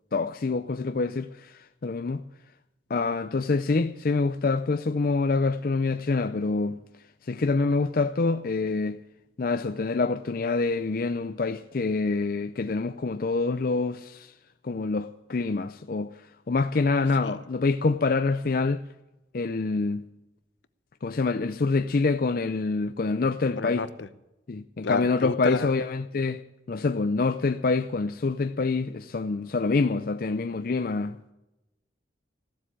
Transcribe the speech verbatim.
tóxico, se le puede decir, da lo mismo. Ah, entonces sí, sí me gusta harto eso como la gastronomía chilena, pero sí es que también me gusta harto, eh, nada, eso, tener la oportunidad de vivir en un país que, que tenemos como todos los, como los climas, o, o más que nada, nada, no podéis comparar al final el, ¿cómo se llama? El, el sur de Chile con el, con el norte del Por el país. norte. Sí. En cambio, en Claro, ¿te otros gusta países, la...? obviamente, no sé, por el norte del país con el sur del país son, son lo mismo, o sea, tienen el mismo clima.